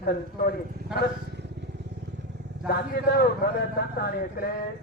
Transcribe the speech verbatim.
Controlling. Jadi itu berada di